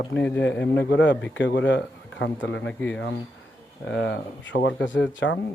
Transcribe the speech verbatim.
আপনি যে এমনি করে ভিক্ষা করে খান তাহলে নাকি সবার কাছে চান